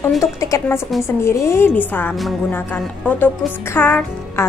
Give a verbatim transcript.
Untuk tiket masuknya sendiri bisa menggunakan Autobus Card